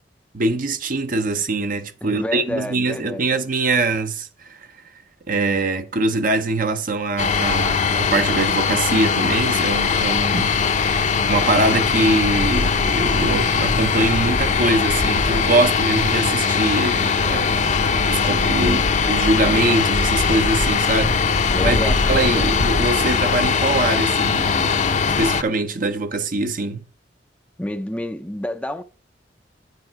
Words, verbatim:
bem distintas, assim, né? Tipo, eu tenho as Verdade, minhas, eu tenho verdade. as minhas é, curiosidades em relação à, à, à parte da advocacia também. Isso é, é um, uma parada que eu, eu acompanho muita coisa, assim, que eu gosto mesmo de assistir é, os, co- o- os julgamentos, essas coisas assim, sabe? Mas me Legal. fala aí, você trabalha em qual área, assim, especificamente da advocacia, assim? Me, me dá, dá um